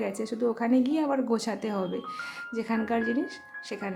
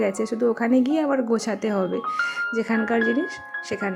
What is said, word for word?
গেছে, শুধু ওখানে গিয়ে আবার গোছাতে হবে যেখানকার জিনিস সেখানে।